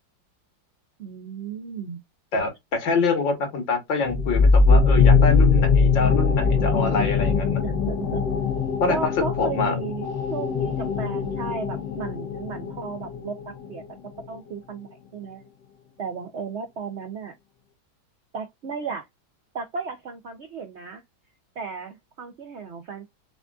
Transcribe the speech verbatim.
อืมแต่แต่แค่เรื่องรถนะคุณตั๊กก็ยังคุยไม่ตกว่าเอออยากได้รุ่นไหนจะเอารุ่นไหนจะเอาอะไรอะไรอย่างนั้นนะเพราะในก็ความรู้สึกก็ผมอ่ะเคยมีช่วงนี้กับแฟนใช่แบบเหมือนเหมือนพอแบบรถตักเสียแต่ก็ก็ต้องซื้อคันใหม่ใช่ไหมแต่บังเอิญว่าตอนนั้นน่ะตักไม่อยากตักก็อยากฟังความคิดเห็นนะแต่ความคิดเห็นของแฟน